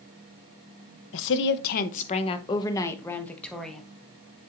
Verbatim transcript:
A city of tents sprang up overnight around Victoria.